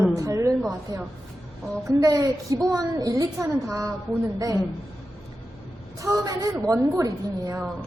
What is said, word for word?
음. 다른 것 같아요. 어, 근데 기본 일, 이 차는 다 보는데 음. 처음에는 원고 리딩이에요.